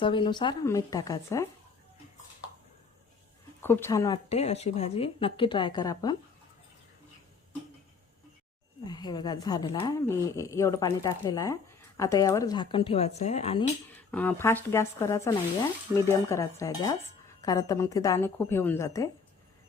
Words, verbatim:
चवीनुसार मीठ टाकायचं आहे. खूप छान वाटते अशी भाजी, नक्की ट्राय करा आपण. हे बघा झालेलं आहे. मी एवढं पाणी टाकलेलं आहे. आता यावर झाकण ठेवायचं आहे आणि फास्ट गॅस करायचा नाही आहे, मीडियम करायचा आहे गॅस, कारण तर मग ते दाणे खूप हे होऊन जाते.